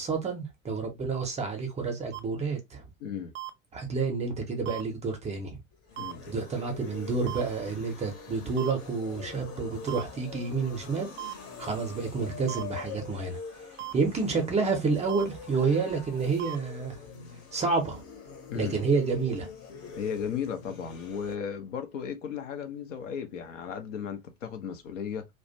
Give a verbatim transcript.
خاصة لو ربنا وسع عليك ورزقك بولاد، امم هتلاقي ان انت كده بقى ليك دور تاني. امم دو- طلعت من دور بقى ان انت بطولك وشاب وبتروح تيجي يمين وشمال، خلاص بقيت ملتزم بحاجات معينة. يمكن شكلها في الاول يهيألك ان هي صعبة، لكن امم هي جميلة. هي جميلة طبعا، وبرضه ايه كل حاجة ميزة وعيب، يعني على قد ما انت بتاخد مسؤولية